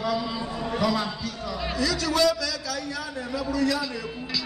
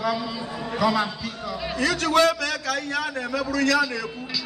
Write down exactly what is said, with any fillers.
Come and pick up.